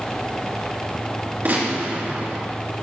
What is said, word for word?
(no speech)